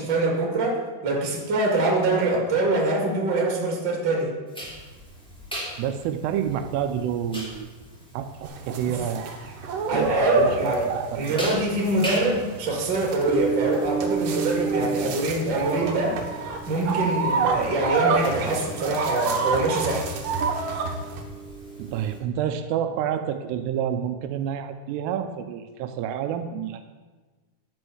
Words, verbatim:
فاينل بكره، لو كسبتوها هتلعبوا دوري الابطال وهتعرفوا تجيبوا لعيبه سوبر ستار تاني. بس الفريق محتاج له حق كثيره على الاقل. الرياضي فيه مدرب شخصيه قويه، فاعتقد المدرب يعني امرين امرين ده ممكن يعني يعمل ابحاث بصراحه هو ماشي صح. طيب انت ايش توقعاتك للهلال؟ ممكن انه يعديها في كاس العالم ولا؟